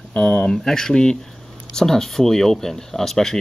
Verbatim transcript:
um, actually sometimes fully opened, uh, especially